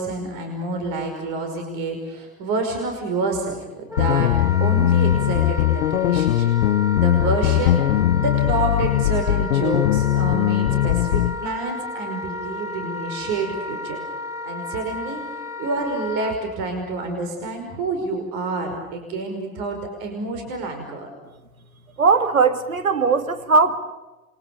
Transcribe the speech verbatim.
person and more like losing a version of yourself that only excelled in that relationship. The version that laughed at certain jokes, uh, made specific plans, and believed in a shared future. And suddenly, you are left trying to understand who you are again without the emotional anchor. What hurts me the most is how